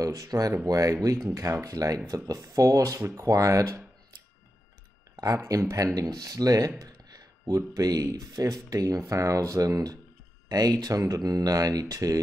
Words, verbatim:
So straight away we can calculate that the force required at impending slip would be fifteen thousand eight hundred ninety-two